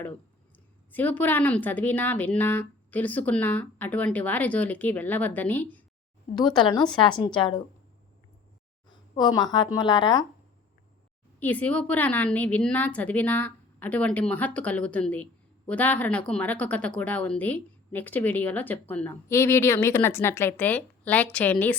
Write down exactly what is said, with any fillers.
శివపురాణం చదివినా విన్నా తెలుసుకున్నా అటువంటి వారి జోలికి వెళ్ళవద్దని దూతలను శాసించాడు. ఓ మహాత్ములారా, ఈ శివపురాణాన్ని విన్నా చదివినా అటువంటి మహత్తు కలుగుతుంది. ఉదాహరణకు మరొక కథ కూడా ఉంది, నెక్స్ట్ వీడియోలో చెప్పుకుందాం. ఈ వీడియో మీకు నచ్చినట్లయితే లైక్ చేయండి,